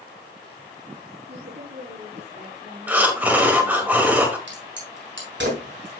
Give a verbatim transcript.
This is released by Columbia Records.